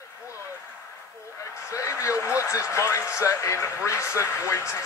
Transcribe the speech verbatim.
Xavier Woods' mindset in recent weeks.